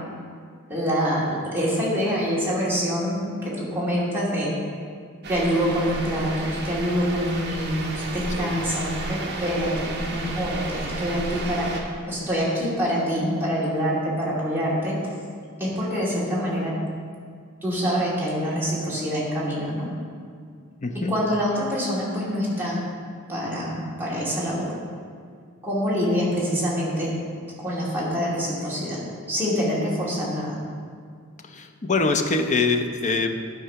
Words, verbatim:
La esa idea y esa versión que tú comentas de te ayudo con los planos, te ayudo con los niños, descansa, recupérate, mejórate, estoy aquí para, estoy aquí para ti, para ayudarte, para apoyarte, es porque de cierta manera tú sabes que hay una reciprocidad en camino, ¿no? Y Ujú. cuando la otra persona pues no está para, para esa labor, ¿cómo lidias precisamente con la falta de reciprocidad sin tener que forzar nada? Bueno, es que, eh, eh